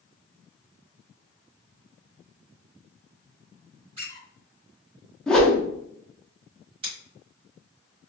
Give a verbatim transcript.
(no speech)